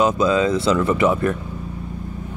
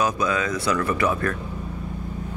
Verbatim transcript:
Off by the sunroof up top here.